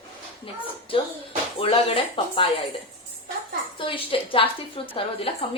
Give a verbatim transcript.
Next ಒಳಗಡೆ papaya ಇದೆ. So ಇಷ್ಟೇ, ಜಾಸ್ತಿ ಫ್ರೂಟ್ ತರೋದಿಲ್ಲ, ಕಮ್ಮಿ